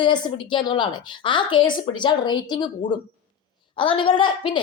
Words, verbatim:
Case പിടിക്കുക എന്നുള്ളതാണ്. ആ കേസ് പിടിച്ചാൽ റേറ്റിംഗ് കൂടും. അതാണ് ഇവരുടെ. പിന്നെ